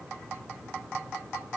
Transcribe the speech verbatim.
(no speech)